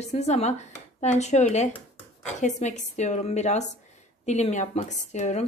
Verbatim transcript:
ama ben şöyle kesmek istiyorum, biraz dilim yapmak istiyorum.